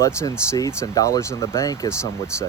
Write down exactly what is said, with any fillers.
butts in seats and dollars in the bank, as some would say.